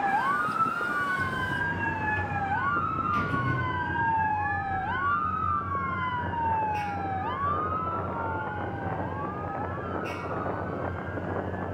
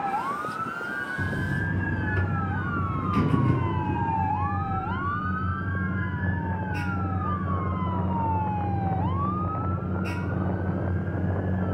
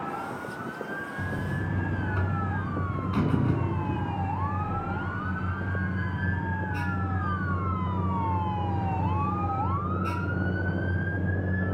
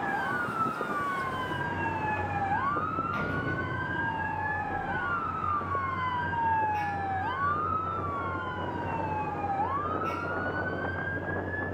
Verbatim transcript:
(no speech)